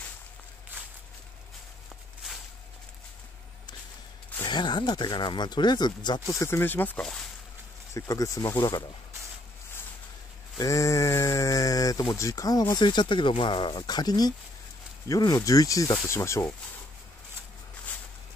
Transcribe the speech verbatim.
えー、なんだったかな。まあ、とりあえずざっと説明しますか。せっかくスマホだから。えーと、もう時間は忘れちゃったけど、まあ、仮に夜のじゅういちじだとしましょう。